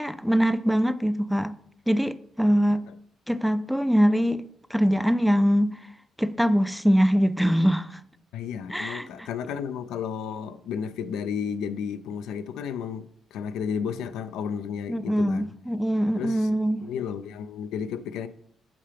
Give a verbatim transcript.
menarik banget gitu, Kak. Jadi, eee, kita tuh nyari kerjaan yang kita bosnya gitu loh. Ah, iya, emang Kak, karena kan memang kalau benefit dari jadi pengusaha itu kan emang karena kita jadi bosnya kan, owner-nya itu kan. Mhm, mhm Terus mhm. ini loh yang jadi kepikiran